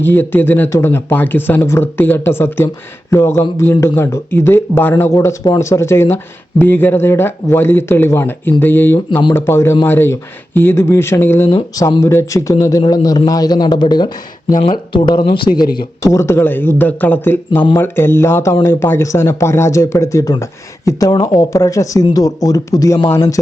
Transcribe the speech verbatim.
എത്തിയതിനെ തുടർന്ന് പാകിസ്ഥാൻ വൃത്തികെട്ട സത്യം ലോകം വീണ്ടും കണ്ടു. ഇത് ഭരണകൂടം സ്പോൺസർ ചെയ്യുന്ന ഭീകരതയുടെ വലിയ തെളിവാണ്. ഇന്ത്യയെയും നമ്മുടെ പൗരന്മാരെയും ഏത് ഭീഷണിയിൽ നിന്നും സംരക്ഷിക്കുന്നതിനുള്ള നിർണായക നടപടികൾ ഞങ്ങൾ തുടർന്നും സ്വീകരിക്കും. സുഹൃത്തുക്കളെ, യുദ്ധക്കളത്തിൽ നമ്മൾ എല്ലാ തവണയും പാകിസ്ഥാനെ പരാജയപ്പെടുത്തിയിട്ടുണ്ട്. ഇത്തവണ ഓപ്പറേഷൻ സിന്ദൂർ ഒരു പുതിയ മാനം